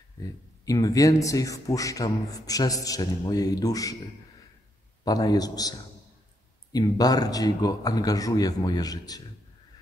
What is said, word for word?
Im więcej wpuszczam w przestrzeń mojej duszy Pana Jezusa, im bardziej Go angażuję w moje życie,